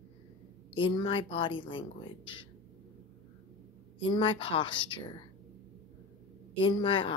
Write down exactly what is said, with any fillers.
in my body language, in my posture, in my